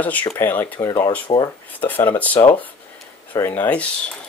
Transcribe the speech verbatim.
That's what you're paying like two hundred dollars for. The Phenom itself, very nice.